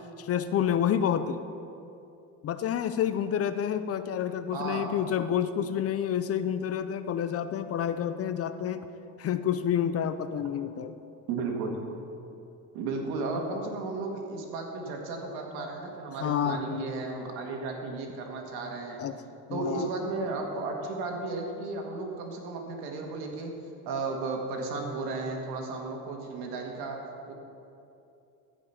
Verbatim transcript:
Stressful है, वही बहुत है। बच्चे हैं ऐसे ही घूमते रहते हैं, कैरियर का कुछ नहीं, फ्यूचर गोल्स कुछ भी नहीं है, ऐसे ही घूमते रहते हैं, कॉलेज जाते हैं, पढ़ाई करते हैं, जाते हैं कुछ भी उनका पता नहीं होता है। बिल्कुल बिल्कुल। और कम से कम हम लोग इस बात पे चर्चा तो कर पा रहे हैं ना कि हमारी प्लानिंग ये है, हम आगे जाके ये करना चाह रहे हैं। तो इस बात में आपको अच्छी बात भी है कि हम लोग कम से कम अपने करियर को लेके परेशान हो रहे हैं, थोड़ा सा हम लोग को जिम्मेदारी का